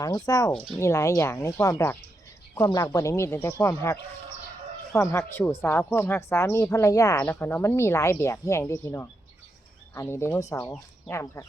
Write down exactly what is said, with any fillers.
หลังเศร้ามีหลายอย่างในความรักความรักบ่ได้มีแต่ความฮักความฮักชู้สาวความฮักสามีภรรยาเนาะค่ะเนาะมันมีหลายแบบแห้งเด้พี่น้องอันนี้ไดโนเสาร์งามค่ะ